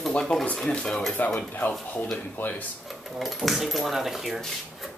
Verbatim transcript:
The light bulb was in it though, if that would help hold it in place. Well, let's take the one out of here.